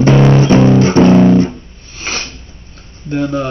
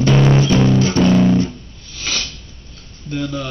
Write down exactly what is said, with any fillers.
then uh